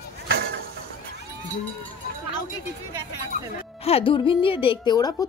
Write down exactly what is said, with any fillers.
হ্যাঁ দূরবীন দিয়ে দেখতে ওরা